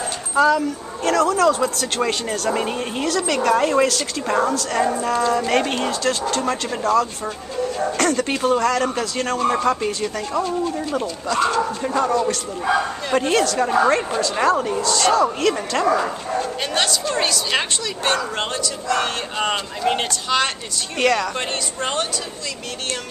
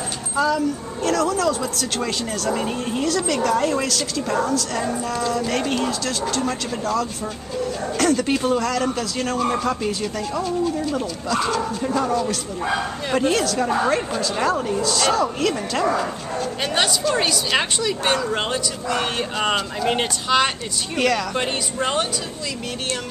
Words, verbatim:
Um, you know, who knows what the situation is. I mean, he, he is a big guy. He weighs sixty pounds, and uh, maybe he's just too much of a dog for the people who had him, because, you know, when they're puppies, you think, oh, they're little, but they're not always little. But he has got a great personality. He's so even-tempered. And thus far, he's actually been relatively, um, I mean, it's hot, it's humid, yeah. but he's relatively medium